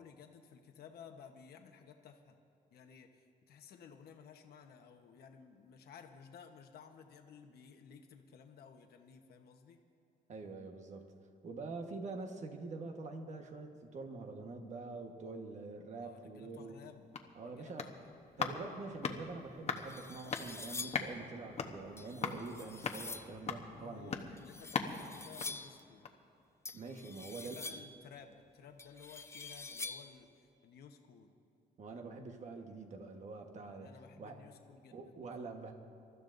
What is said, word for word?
يجدد في الكتابة بقى بيعمل حاجات تافهة يعني. تحس ان الاغنية ملهاش معنى، او يعني مش عارف، مش ده مش ده عمرو دياب اللي, بي... اللي يكتب الكلام ده او يغنيه، فاهم قصدي؟ ايوه ايوه بالظبط. وبقى في بقى ناس جديده بقى طالعين بقى شويه بتوع المهرجانات بقى وبتوع ال- اه الراب الرجالة بتوع ودول. الراب. اه يا باشا. طب الراب ماشي، انا الراب انا بحب بحب اسمعه مثلا من ايام لسه قايل طلع في ايام الفيروز ايام الثوره والكلام ده طبعا يعني. اه لسه كنت لسه كنت اقول ابو يوسف. ماشي ما هو ده. في بقى التراب، التراب ده اللي هو الكي راب، اللي هو ال- النيو سكول. ما انا ما بحبش بقى الجديد ده بقى اللي هو بتاع انا بحب النيو واحد سكول جدا. وهلا بقى.